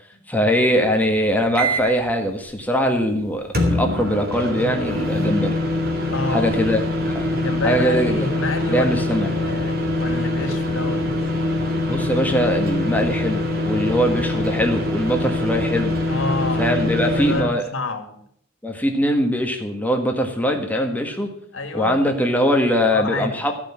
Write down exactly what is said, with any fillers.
فهي يعني انا معاك في اي حاجه، بس بصراحه الم- الاقرب الى قلبي يعني الجمبري. حاجه اه، كده، الجمبري حاجه بقى كده ايه، مقلي جايه من ولا السماء. ولا ناشف دوت؟ بص يا باشا، المقلي حلو، واللي هو البيشفو ده حلو، والبتر فلاي حلو. اه، فاهم؟ بيبقى البتر فيه فلاي ده ما, صعب. ما في اتنين بيشوا، اللي هو البتر فلاي بيتعمل بيشوا، ايوه. وعندك اللي هو اللي اه، بيبقى عادي. محط